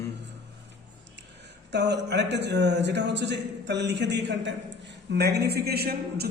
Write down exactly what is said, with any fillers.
তা আরেকটা যেটা হচ্ছে যে তাহলে লিখে দিই এখানটা ম্যাগনিফিকেশন